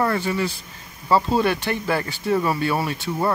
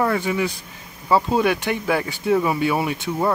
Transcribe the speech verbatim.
wires in this. If I pull that tape back, it's still gonna be only two wires.